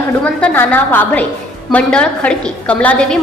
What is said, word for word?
Hanumant Nana Wable, Mandal Khadki, Kamaladevi